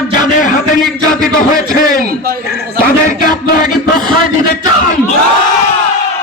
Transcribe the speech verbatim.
যাদের হাতে নির্যাতিত হয়েছেন তাদেরকে আপনারা কি প্রশ্রয় দিতে চান?